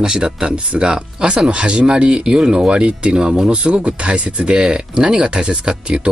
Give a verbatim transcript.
話だったんですが、朝の始まり、夜の終わりっていうのはものすごく大切で、何が大切かっていうと、